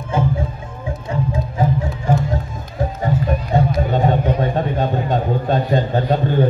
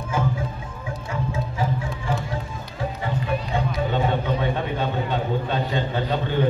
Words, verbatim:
ลำดับต่อไปครับเป็นการประกาศผลการแข่งขันทัพเรือ